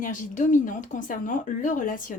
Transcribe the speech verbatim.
énergie dominante concernant le relationnel.